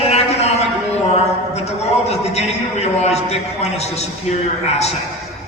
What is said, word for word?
An economic war, but the world is beginning to realize Bitcoin is the superior asset.